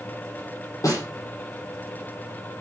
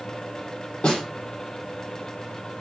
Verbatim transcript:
(no speech)